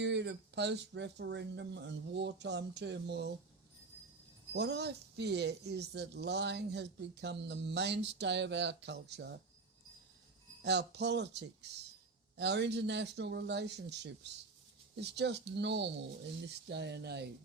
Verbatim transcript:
period of post-referendum and wartime turmoil, what I fear is that lying has become the mainstay of our culture, our politics, our international relationships. It's just normal in this day and age.